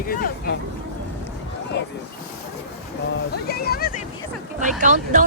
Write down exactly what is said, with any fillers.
May countdown